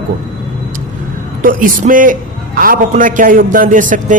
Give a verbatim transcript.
को। तो इसमें आप अपना क्या योगदान दे सकते हैं?